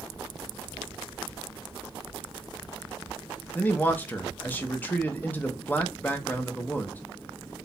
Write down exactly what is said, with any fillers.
Then he watched her as she retreated into the black background of the woods.